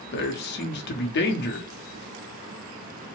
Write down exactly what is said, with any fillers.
There seems to be danger.